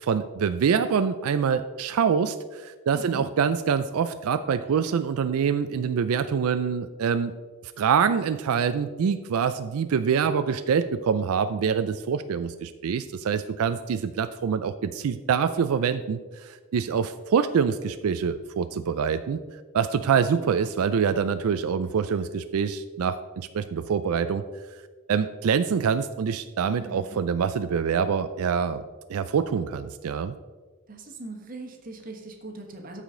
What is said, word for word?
von Bewerbern einmal schaust, da sind auch ganz, ganz oft, gerade bei größeren Unternehmen in den Bewertungen, ähm, Fragen enthalten, die quasi die Bewerber gestellt bekommen haben während des Vorstellungsgesprächs. Das heißt, du kannst diese Plattformen auch gezielt dafür verwenden, dich auf Vorstellungsgespräche vorzubereiten, was total super ist, weil du ja dann natürlich auch im Vorstellungsgespräch nach entsprechender Vorbereitung ähm, glänzen kannst und dich damit auch von der Masse der Bewerber her hervortun kannst, ja. Das ist ein richtig, richtig guter Tipp. Also